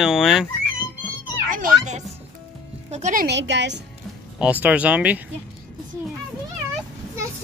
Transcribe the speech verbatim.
Doing? I made this. Look what I made, guys. All-Star Zombie? Yeah.